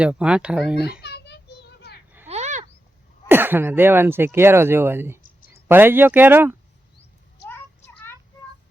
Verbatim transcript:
ભાઠ આવીને અને દેવાન છે કેરો જોવા જઈ ભરાઈ ગયો કેરો